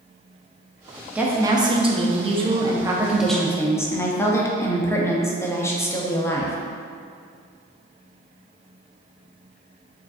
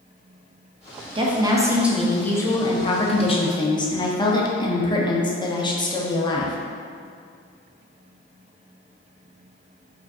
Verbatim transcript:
Death now seemed to me the usual and proper condition of things, and I felt it an impertinence that I should still be alive.